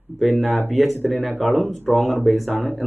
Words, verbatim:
പിന്നെ P H ത്രീനേക്കാളും stronger base ആണ്